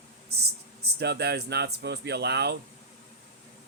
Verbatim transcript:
st- stuff that is not supposed to be allowed.